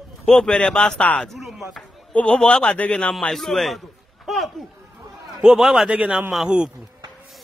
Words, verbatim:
Hope the bastard. Hope what taking on my swear. Hope what taking on my hope.